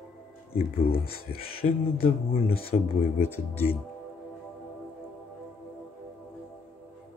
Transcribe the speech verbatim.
и была совершенно довольна собой в этот день.